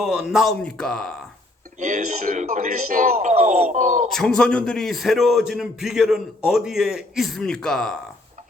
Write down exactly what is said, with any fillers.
나옵니까? 예수 그리스도. 청소년들이 새로워지는 비결은 어디에 있습니까?